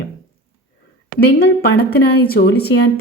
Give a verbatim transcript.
നിങ്ങൾ പണത്തിനായി ജോലി ചെയ്യാൻ